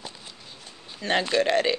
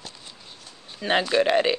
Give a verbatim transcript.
Not good at it.